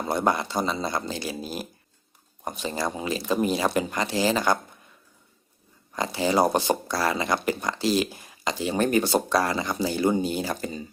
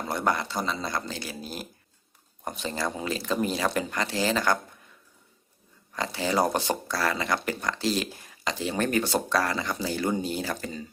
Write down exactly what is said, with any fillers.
ามร้อยบาทเท่านั้นนะครับในเหรียญนี้ความสวยงามของเหรียญก็มีนะครับเป็นพระแท้นะครับพระแท้รอประสบการณ์นะครับเป็นพระที่อาจจะยังไม่มีประสบการณ์นะครับในรุ่นนี้นะครับเป็น